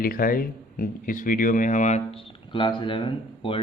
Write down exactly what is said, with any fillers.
लिखा है। इस वीडियो में हम आज क्लास इलेवन